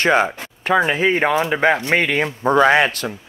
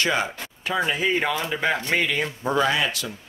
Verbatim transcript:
Chuck. Turn the heat on to about medium. We're gonna add some